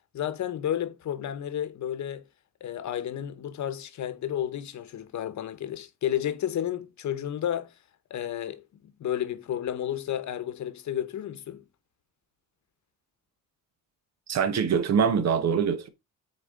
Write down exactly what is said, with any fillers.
Zaten böyle problemleri, böyle e, ailenin bu tarz şikayetleri olduğu için o çocuklar bana gelir. Gelecekte senin çocuğunda e, böyle bir problem olursa ergoterapiste götürür müsün? Sence götürmem mi, daha doğru götür?